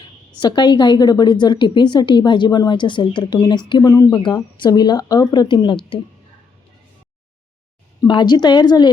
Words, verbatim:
सकाळी घाईगडबडीत जर टिफिनसाठी ही भाजी बनवायची असेल तर तुम्ही नक्की बनवून बघा, चवीला अप्रतिम लागते। भाजी तयार झाली